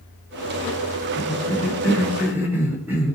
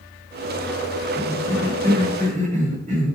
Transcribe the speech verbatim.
(no speech)